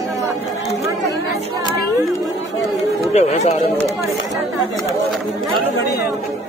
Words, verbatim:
सारे